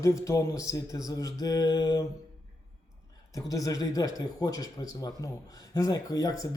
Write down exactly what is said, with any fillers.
Ти в тонусі, ти завжди, ти куди завжди йдеш, ти хочеш працювати. Ну, не знаю, як це